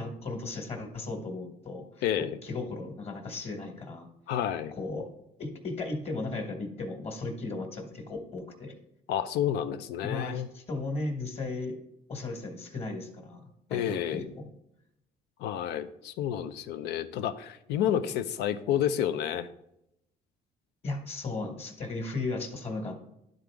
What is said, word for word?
頃として探そうと思うと、ええ、気心なかなか知れないから、はい。こう、い一回行っても仲良くなって行っても、まあ、それっきりで終わっちゃうこと結構多くて。あ、そうなんですまあ、ね。人もね、実際、おっしゃるように少ないですから、えバイク乗ってる人え、も。はい。そうなんですよね。ただ、今の季節最高ですよね。いや、そうなんです。逆に冬はちょっと寒かっ